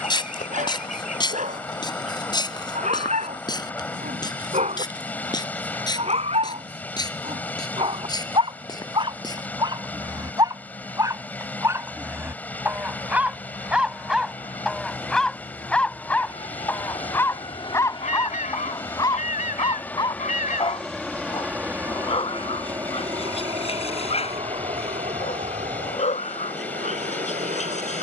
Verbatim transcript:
(no speech)